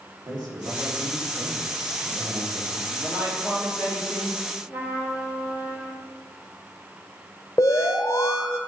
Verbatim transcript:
Basically, like I When I promise anything,